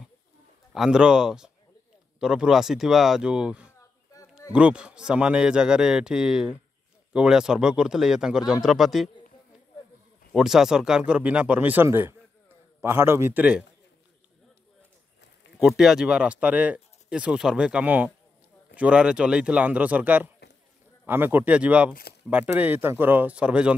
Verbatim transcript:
आंध्र तरफ आसी जो ग्रुप से जगार ये भाया सर्वे करते ये जंत्रपाति ओडिशा सरकार बिना परमिशन रे पहाड़ भितरे कोटिया जीवा रास्ता रे ये सब सर्वे काम चोरारे चलई आंध्र सरकार आमे कोटिया जीवा बाटे रे सर्वे